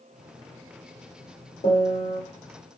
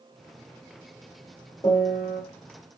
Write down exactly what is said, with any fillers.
(no speech)